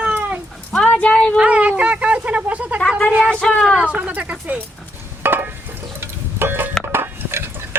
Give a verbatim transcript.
ও যাইবো একা একা ওখানে বসে থাকতে তাড়াতাড়ি আসো আমাদের কাছে